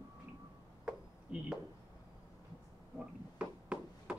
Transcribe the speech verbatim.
E one.